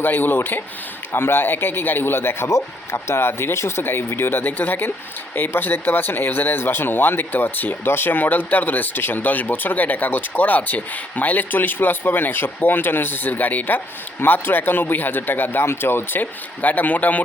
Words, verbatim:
গাড়িগুলো ওঠে আমরা একে একে গাড়িগুলো দেখাবো। আপনারা ধীরে সুস্থ গাড়ি ভিডিওটা দেখতে থাকেন। এই পাশে দেখতে পাচ্ছেন এফজেডএস ভার্সন ওয়ান দেখতে পাচ্ছি, দশের মডেল, তেরোতে রেজিস্ট্রেশন, দশ বছর গাড়িটা কাগজ করা আছে, মাইলেজ চল্লিশ প্লাস পাবেন, একশো পঞ্চান্ন সিসির গাড়ি, এটা মাত্র একানব্বই হাজার টাকা দাম চাওয়া হচ্ছে। গাড়িটা মোটামুটি